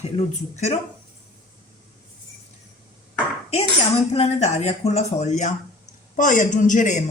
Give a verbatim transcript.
lo zucchero e andiamo in planetaria con la foglia. Poi aggiungeremo